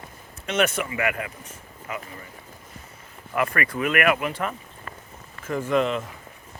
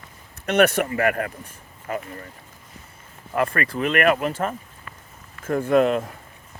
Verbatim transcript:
unless something bad happens out in the range. I freaked Willie out one time because uh,